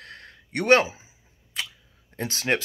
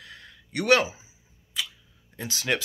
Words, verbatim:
You will. And snip,